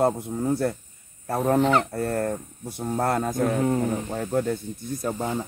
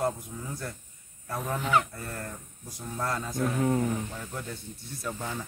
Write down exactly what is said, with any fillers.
busum nunze tawrono eh busum bana so why goddess in tiji sabana